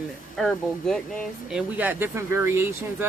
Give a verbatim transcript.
herbal goodness, and we got different variations of